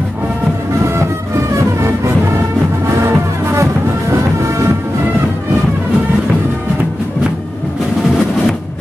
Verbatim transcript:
(no speech)